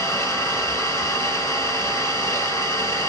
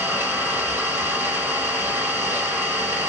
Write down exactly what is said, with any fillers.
(no speech)